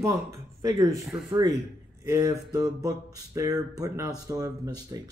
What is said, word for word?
bunk figures for free if the books they're putting out still have mistakes.